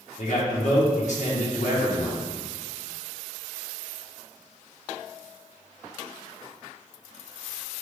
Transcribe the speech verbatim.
They got the vote extended to everyone.